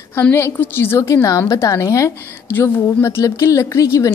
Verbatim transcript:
हमने कुछ चीज़ों के नाम बताने हैं जो वो मतलब कि लकड़ी की बनी